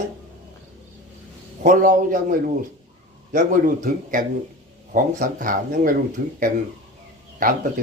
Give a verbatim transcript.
คนเรายังไม่รู้ยังไม่รู้ถึงแก่นของสังขารยังไม่รู้ถึงแก่นการปฏิ